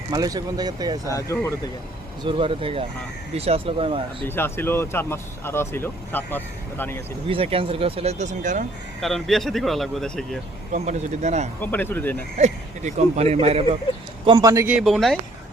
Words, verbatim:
Malaysia কোন জায়গা থেকে আছে? জোহর থেকে। জোরবারে থেকে? হ্যাঁ। ভিসা আসলো কয় মাস? ভিসা আসছিল চার মাস, আরো আসছিল সাত মাস রানিং আছিল। ভিসা ক্যান্সেল করে চলে যেতেছেন কারণ? কারণ বিয়ে শাদী করা লাগবে দেশে গিয়ে। কোম্পানি ছুটি দেয় না? কোম্পানি ছুটি দেয় না। এটি কোম্পানির মায়ের বাপ। কোম্পানি কি বউ নাই?